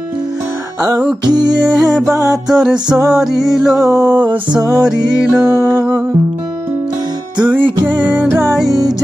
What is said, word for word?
आउ किए है बातोर सरिलो सरिलो तुई केन राई